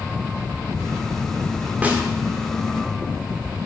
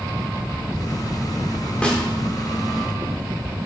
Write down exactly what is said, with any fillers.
(no speech)